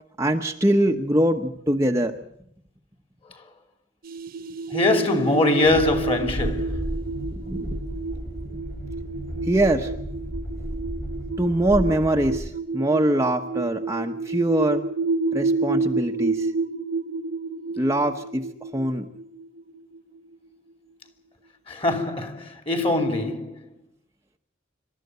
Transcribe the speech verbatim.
and still grow together. Here's to more years of friendship. Here to more memories, more laughter, and fewer responsibilities. Laughs if on. If only.